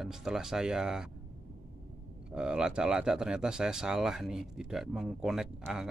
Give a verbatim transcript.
Dan setelah saya lacak-lacak ternyata saya salah nih, tidak mengkonek